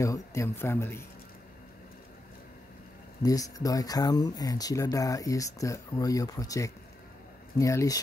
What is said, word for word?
them family. This Doi Kham and Chilada is the royal project, nearly